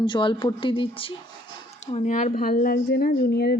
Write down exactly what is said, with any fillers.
জল পড়তে দিচ্ছি, মানে আর ভাল লাগছে না জুনিয়রের